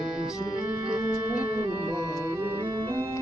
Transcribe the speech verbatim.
(no speech)